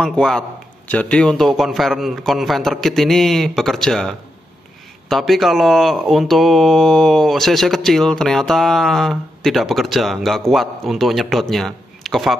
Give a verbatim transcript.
kuat. Jadi untuk converter kit ini bekerja. Tapi kalau untuk C C kecil ternyata tidak bekerja, nggak kuat untuk nyedotnya. Ke